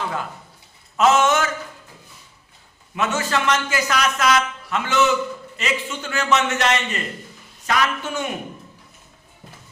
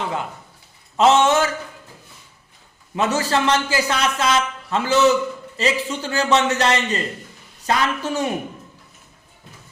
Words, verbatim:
होगा। और मधुर संबंध के साथ साथ हम लोग एक सूत्र में बंध जाएंगे, शांतनु